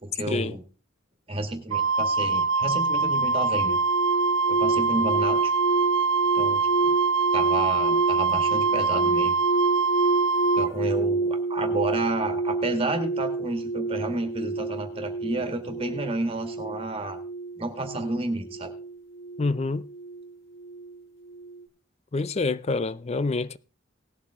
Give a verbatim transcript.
porque eu Sei. recentemente passei. Recentemente eu digo em novembro. Eu passei por um burnout, então, tipo, tava, tava bastante pesado mesmo. Então, eu agora, apesar de estar com isso, que eu realmente preciso tratar na terapia, eu tô bem melhor em relação a não passar do limite, sabe? Uhum. Pois é, cara, realmente.